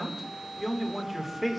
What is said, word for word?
You only want your face